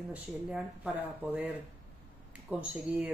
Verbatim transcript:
Shelyan para poder conseguir